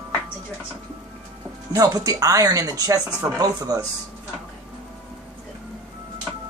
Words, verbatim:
Take your ice. No, put the iron in the chests for both of us. Oh, okay. That's good.